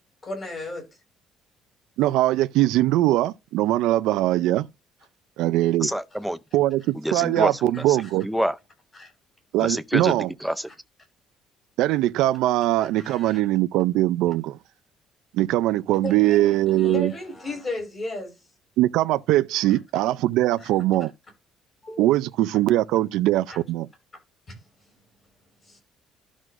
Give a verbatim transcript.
kona yoyote. No, hawajakizindua ndo maana labda hawaja yaelewa. Sasa kama hujazindua hapo Mbongo la security digital asset. Yaani ni kama ni kama nini nikwambie Mbongo? Ni kama nikwambie yes. Ni kama Pepsi alafu Dare for More. Huwezi kuifungulia account Dare for More.